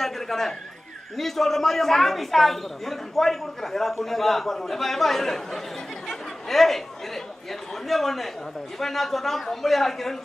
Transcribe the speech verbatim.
கடை நீ சொல்ற மாதிரி சாமி சாமி எனக்கு கோடி கொடுக்கறேன் ஏடா புண்ணியமா போறணும் ஏப்பா ஏப்பா இரு ஏய் இரு எனக்கு ஒண்ணே ஒண்ணு இவன் என்ன சொல்றான் பொம்பளை ஆக்கிறேன்